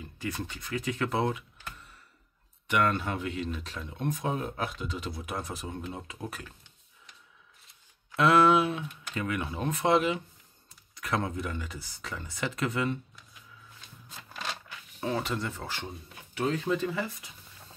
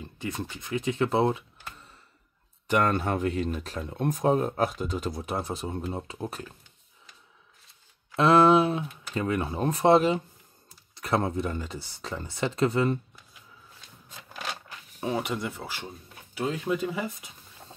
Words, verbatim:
definitiv richtig gebaut. Dann haben wir hier eine kleine Umfrage. Ach, der dritte wurde einfach so umgenoppt. Okay. Äh, hier haben wir noch eine Umfrage. Kann man wieder ein nettes kleines Set gewinnen. Und dann sind wir auch schon durch mit dem Heft.